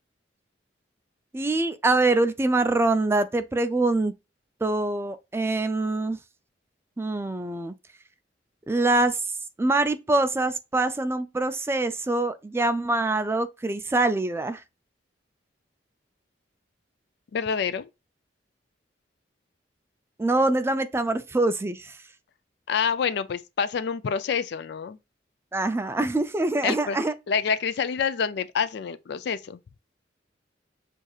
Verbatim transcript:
Y a ver, última ronda, te pregunto, em, hmm, las mariposas pasan un proceso llamado crisálida. ¿Verdadero? No, no es la metamorfosis. Ah, bueno, pues pasan un proceso, ¿no? Ajá. El pro- la, la crisálida es donde hacen el proceso.